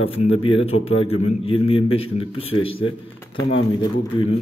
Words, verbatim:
tarafında bir yere toprağa gömün. yirmi yirmi beş günlük bir süreçte tamamıyla bu büyünün